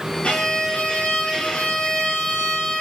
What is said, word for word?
(no speech)